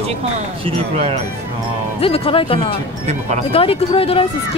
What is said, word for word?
チリフライライス。全部辛いかな。全部辛い。ガーリックフライドライス好き。